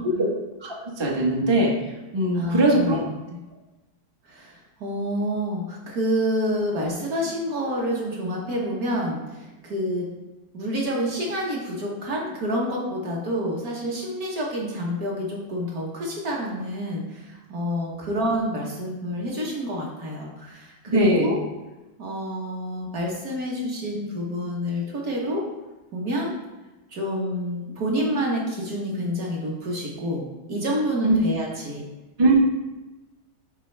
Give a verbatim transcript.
같이 있어야 되는데 음 그래서 그런 것 아 같아. 어 그 말씀하신 거를 좀 종합해 보면 그 물리적인 시간이 부족한 그런 것보다도 사실 심리적인 장벽이 쪼끔 더 크시다라는 어 그런 말씀을 해 주신 것 같아요. 그리고 네. 어 말씀해 주신 부분을 토대로 보면 좀 본인만의 기준이 굉장히 높으시고 '이 정도는 음. 돼야지.' 음.